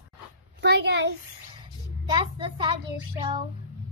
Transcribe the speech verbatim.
Bye guys. That's the Sadia show.